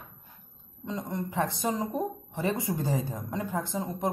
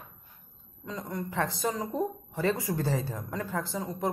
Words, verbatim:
fraction को हरिया को सुविधा होता है माने फ्रैक्शन ऊपर